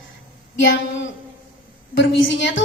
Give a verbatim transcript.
yang bermisinya tuh